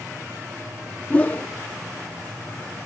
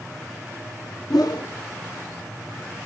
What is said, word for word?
(no speech)